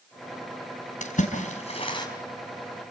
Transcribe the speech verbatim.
(no speech)